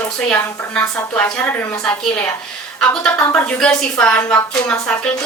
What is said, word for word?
yang pernah satu acara dengan Mas Akil ya. Aku tertampar juga sih Van, waktu Mas Akil tuh